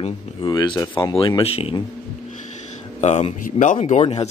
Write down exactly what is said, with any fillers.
who is a fumbling machine. Um, he, Melvin Gordon has